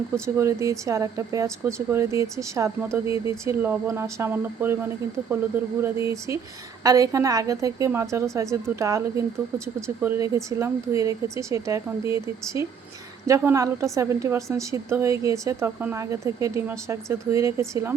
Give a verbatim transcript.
কুচি করে দিয়েছি, আর একটা পেঁয়াজ কুচি করে দিয়েছি, স্বাদ মতো দিয়ে দিয়েছি লবণ, আর সামান্য পরিমাণে কিন্তু হলুদের গুঁড়া দিয়েছি। আর এখানে আগে থেকে মাঝারো সাইজের দুটো আলু কিন্তু কুচি কুচি করে রেখেছিলাম, ধুয়ে রেখেছি, সেটা এখন দিয়ে দিচ্ছি। যখন আলুটা সেভেন্টি পার্সেন্ট সিদ্ধ হয়ে গিয়েছে তখন আগে থেকে ডিমের শাক যে ধুয়ে রেখেছিলাম